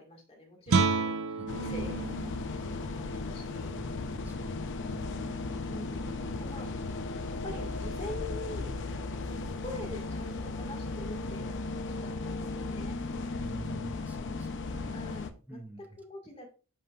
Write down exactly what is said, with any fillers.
ましたね。もちろんその異性の話ですし、ただ、やっぱり事前に声でちゃんと話してるっていうのが大事だったんですよね。うん、全く文字だ